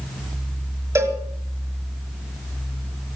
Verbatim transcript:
(no speech)